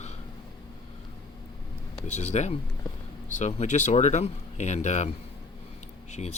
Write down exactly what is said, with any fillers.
this is them. So I just ordered them, and um, as you can